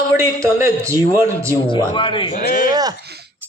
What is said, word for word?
આવડી તને જીવન જીવવાનું